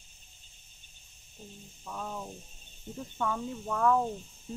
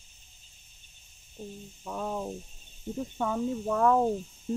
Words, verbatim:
wow, ये तो सामने, वाओ